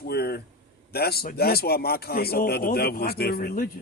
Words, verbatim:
where that's but that's why my concept all, of the devil is different. Religion.